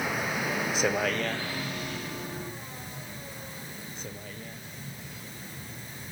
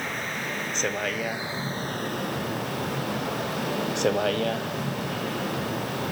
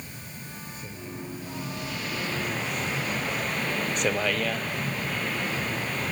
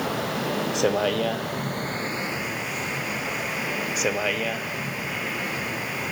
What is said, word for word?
se vaya, se vaya.